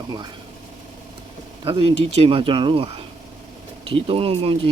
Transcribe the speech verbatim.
ဟိုမှာဒါဆိုရင်ဒီချိန်မှာကျွန်တော်တို့ကဒီသုံးလုံးပေါင်းချင်း